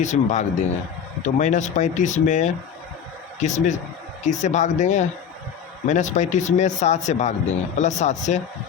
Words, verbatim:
किस में भाग देंगे, तो माइनस पैंतीस में किस में किस से भाग देंगे, माइनस पैंतीस में सात से भाग देंगे, प्लस सात से